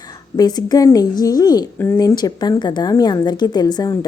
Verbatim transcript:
బేసిక్గా నెయ్యి నేను చెప్పాను కదా, మీ అందరికీ తెలిసే ఉంటుంది.